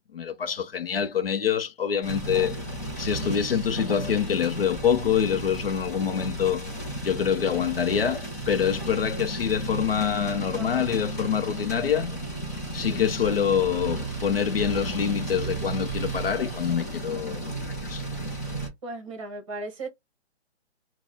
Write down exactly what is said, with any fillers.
me lo paso genial con ellos. Obviamente, si estuviese en tu situación, que les veo poco y les veo solo en algún momento, yo creo que aguantaría, pero es verdad que así de forma normal y de forma rutinaria sí que suelo poner bien los límites de cuándo quiero parar y cuándo me quiero ir a casa. Pues mira, me parece